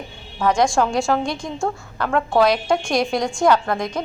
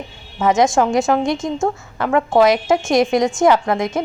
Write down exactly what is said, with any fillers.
ভাজার সঙ্গে সঙ্গে কিন্তু আমরা কয়েকটা খেয়ে ফেলেছি, আপনাদেরকে